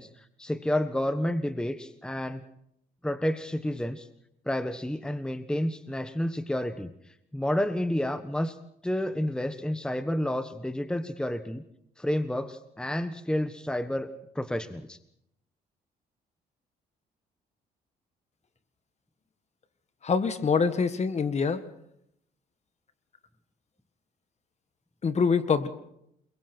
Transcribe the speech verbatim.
secure government debates and protects citizens' privacy and maintains national security. Modern India must uh, invest in cyber laws, digital security frameworks, and skilled cyber professionals. How is modernizing India improving public?